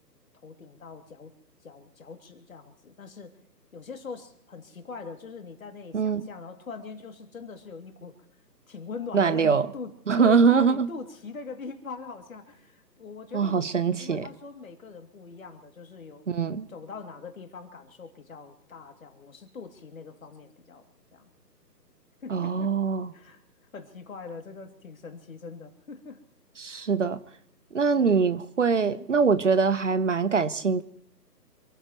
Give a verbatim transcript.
头顶到脚脚脚趾这样子。但是有些时候很奇怪的，就是你在那里想象，嗯、然后突然间就是真的是有一股挺温暖的暖流，肚肚脐那个地方好像。我觉得好神奇。他说每个人不一样的，就是有走到哪个地方感受比较大这样。我是肚脐那个方面比较这样。哦，很奇怪的，这个挺神奇，真的。是的，那你会，那我觉得还蛮感兴